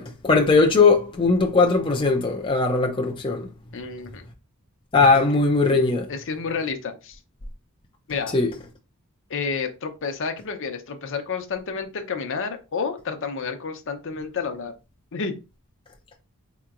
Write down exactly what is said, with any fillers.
cuarenta y ocho punto cuatro por ciento agarra la corrupción. Mm. Está muy, muy reñida. Es que es muy realista. Mira. Sí. Eh, tropezar, ¿qué prefieres? ¿Tropezar constantemente al caminar o tartamudear constantemente al hablar?